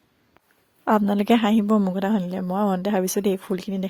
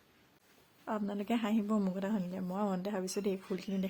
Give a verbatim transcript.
আপোনালোকে হাঁহিব মোক কথা শুনিলে, মই মনতে ভাবিছোঁ দেই ফুলখিনি